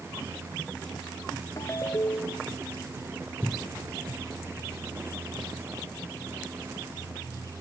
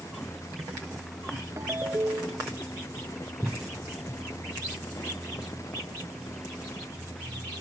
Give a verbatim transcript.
(no speech)